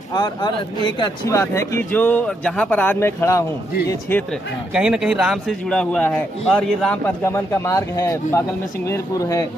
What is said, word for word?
और और एक अच्छी बात है कि जो जहाँ पर आज मैं खड़ा हूँ ये क्षेत्र कहीं न कहीं राम से जुड़ा हुआ है और ये राम पथगमन का मार्ग है, बगल में सिंगवेरपुर है।